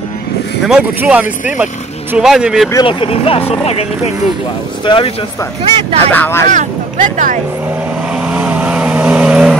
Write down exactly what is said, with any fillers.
Ne mogu, čuvam i snimak. Čuvanje mi je bilo kad znaš odlaganje denk u glavu. Stojavičan stan. Gledaj, Nato, gledaj.